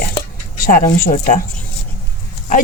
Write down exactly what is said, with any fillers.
সারাংশটা। আর